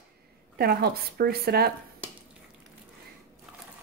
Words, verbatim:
That'll help spruce it up.